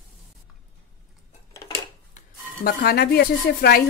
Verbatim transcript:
मखाना भी अच्छे से फ्राई